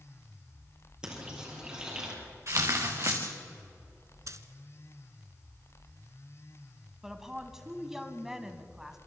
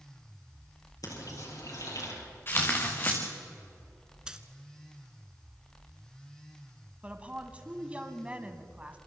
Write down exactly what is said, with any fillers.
But upon two young men in the class